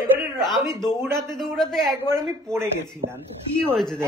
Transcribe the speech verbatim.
এবারে আমি দৌড়াতে দৌড়াতে একবার আমি পড়ে গেছিলাম, কি হয়েছে?